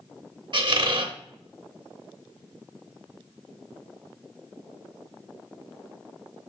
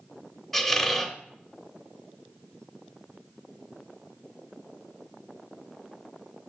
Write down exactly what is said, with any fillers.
(no speech)